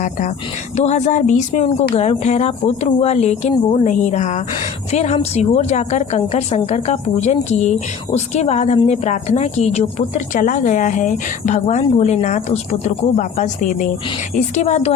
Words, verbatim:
था। दो हज़ार बीस में उनको गर्भ ठहरा, पुत्र हुआ, लेकिन वो नहीं रहा। फिर हम सीहोर जाकर कंकर शंकर का पूजन किए। उसके बाद हमने प्रार्थना की, जो पुत्र चला गया है भगवान भोलेनाथ उस पुत्र को वापस दे दें। इसके बाद